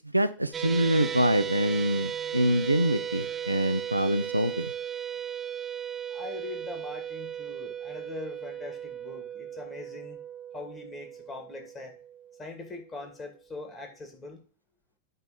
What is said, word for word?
It's got a similar vibe and ingenuity and problem solving. I read The Martin too, another fantastic book. It's amazing how he makes complex sci- scientific concepts so accessible.